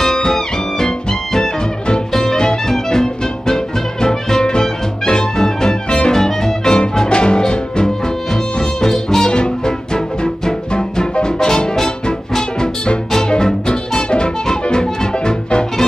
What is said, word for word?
(no speech)